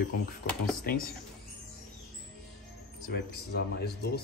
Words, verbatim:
Como que ficou a consistência. Você vai precisar mais doce.